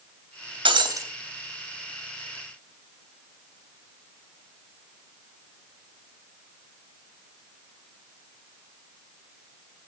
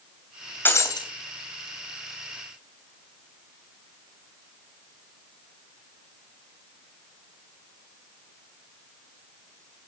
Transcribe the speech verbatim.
(no speech)